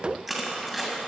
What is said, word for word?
(no speech)